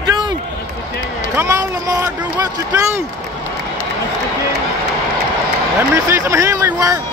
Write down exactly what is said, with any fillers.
do. Come on, Lamar, do what you do. Let me see some Henry work.